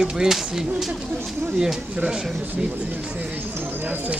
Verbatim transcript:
Бисі і крашенки, м'ясо.